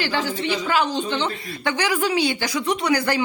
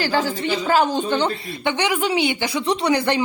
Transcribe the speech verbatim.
навіть свої правоустанов, так ви розумієте, що тут вони займаються.